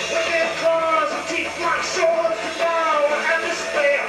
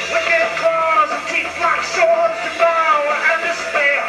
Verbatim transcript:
Wicked claws and teeth like swords devour and despair.